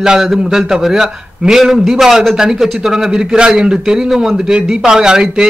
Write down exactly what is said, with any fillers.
இல்லாதது முதல் தவறு. மேலும் தீபாவளிகள் தனி கட்சி தொடங்கவிருக்கிறார் என்று தெரிந்தும் வந்துட்டு தீபாவை அழைத்து